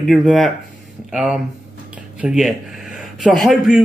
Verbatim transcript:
do that. Um, so yeah. So I hope you